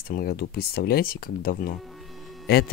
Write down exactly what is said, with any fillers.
году, представляете, как давно? Это